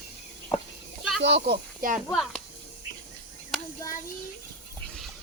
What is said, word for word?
Choco, ya.